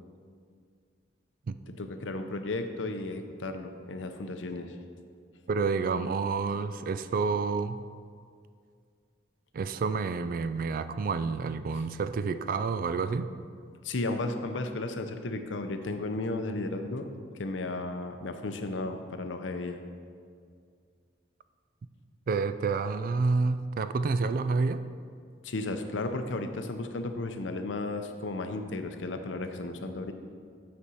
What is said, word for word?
Te toca crear un proyecto y ejecutarlo en esas fundaciones. Pero digamos, esto, esto me, me, me da como al- algún certificado o algo así. Sí, ambas, ambas escuelas están certificadas. Yo tengo el mío de liderazgo que me ha, me ha funcionado para la hoja de vida. ¿Te, te da, te da potencial la hoja de vida? Sí, sabes, claro, porque ahorita están buscando profesionales más, como más íntegros, que es la palabra que están usando ahorita.